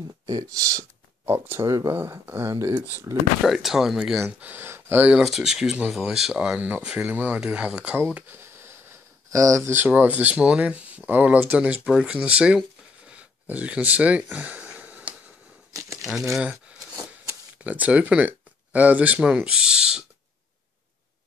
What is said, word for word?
It's October and it's Loot Crate time again. Uh, you'll have to excuse my voice, I'm not feeling well, I do have a cold. Uh, this arrived this morning. All I've done is broken the seal, as you can see. And uh, let's open it. Uh, this month's